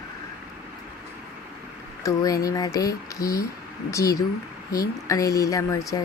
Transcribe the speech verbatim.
તો એની માટે ઘી, જીરું, હિંગ અને લીલા મરચાં